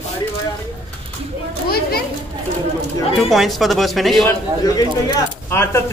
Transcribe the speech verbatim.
Two points for the first finish. Arthur